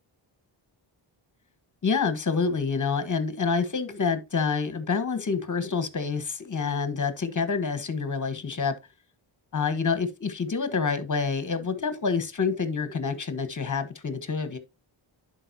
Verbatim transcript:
Yeah, absolutely, you know, and and I think that, uh, balancing personal space and, uh, togetherness in your relationship, uh, you know, if if you do it the right way, it will definitely strengthen your connection that you have between the two of you.